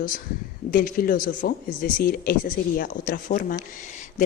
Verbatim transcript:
del filósofo, es decir, esa sería otra forma de